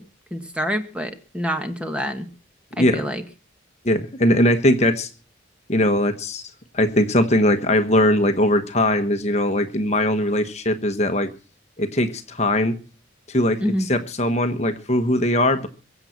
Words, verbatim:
can start, but not until then, I Yeah. feel like. Yeah, and and I think that's, you know, that's I think something like I've learned like over time is, you know, like in my own relationship is that like it takes time to like Mhm. accept someone like for who they are, but